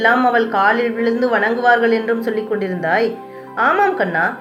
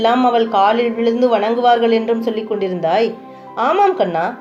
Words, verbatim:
எல்லாம் அவள் காலில் விழுந்து வணங்குவார்கள் என்றும் சொல்லிக் கொண்டிருந்தாய். ஆமாம் கண்ணா,